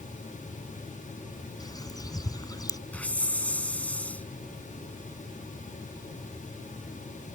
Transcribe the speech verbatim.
(no speech)